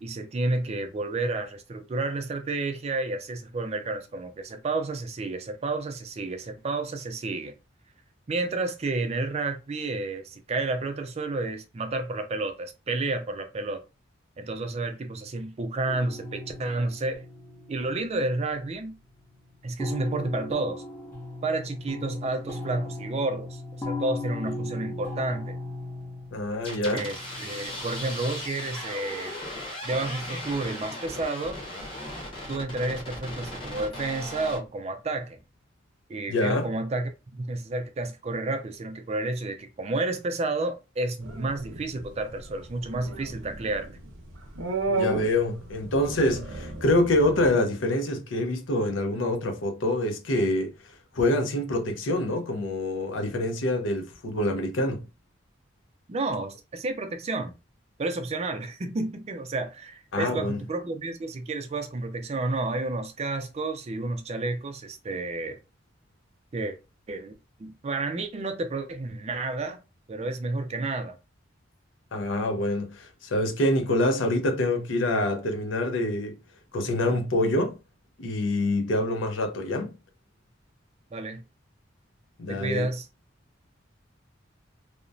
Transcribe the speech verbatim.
y se tiene que volver a reestructurar la estrategia y así es el juego de mercado. Es como que se pausa, se sigue, se pausa, se sigue, se pausa, se sigue. Mientras que en el rugby, eh, si cae la pelota al suelo, es matar por la pelota, es pelea por la pelota. Entonces vas a ver tipos así empujándose, pechándose. Y lo lindo del rugby es que es un deporte para todos, para chiquitos, altos, flacos y gordos. O sea, todos tienen una función importante. Ah, ya. Eh, eh, por ejemplo, vos que eres eh, de baja estatura y más pesado, tú entrarías perfecto como defensa o como ataque. Y ya. Como ataque no es necesario que tengas que correr rápido, sino que por el hecho de que como eres pesado, es más difícil botarte al suelo, es mucho más difícil taclearte. Ya veo. Entonces, creo que otra de las diferencias que he visto en alguna otra foto es que juegan sin protección, ¿no? Como a diferencia del fútbol americano. No, sí hay protección, pero es opcional. O sea, ah, es bajo bueno. tu propio riesgo si quieres juegas con protección o no. Hay unos cascos y unos chalecos, este, que, que para mí no te protegen nada, pero es mejor que nada. Ah, bueno. ¿Sabes qué, Nicolás? Ahorita tengo que ir a terminar de cocinar un pollo y te hablo más rato, ¿ya? Vale, te Dale. cuidas.